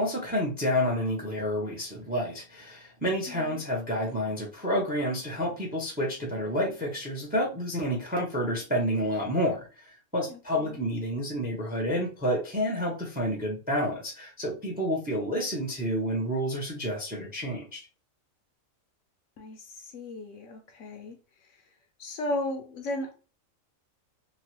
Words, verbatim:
Also cutting down on any glare or wasted light. Many towns have guidelines or programs to help people switch to better light fixtures without losing any comfort or spending a lot more. Plus, public meetings and neighborhood input can help to find a good balance, so people will feel listened to when rules are suggested or changed. I see. Okay. So then